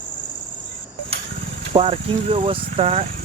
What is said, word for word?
parking व्यवस्था